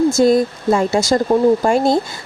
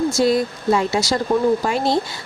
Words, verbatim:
যে লাইট আসার কোনো উপায় নেই,